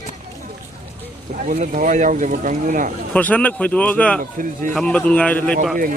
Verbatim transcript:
football धावा याव जब कंगुना फसन खोदोगा थंबदु गायरे लेपा